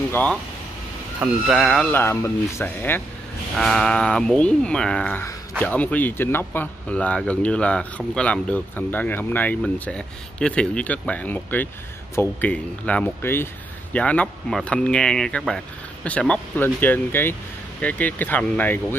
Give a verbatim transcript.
không có. Thành ra là mình sẽ à, muốn mà chở một cái gì trên nóc á, là gần như là không có làm được. Thành ra ngày hôm nay mình sẽ giới thiệu với các bạn một cái phụ kiện là một cái giá nóc mà thanh ngang nha các bạn. Nó sẽ móc lên trên cái cái cái cái thành này của cái